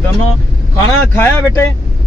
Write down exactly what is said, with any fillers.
दोनों खाना खाया बेटे?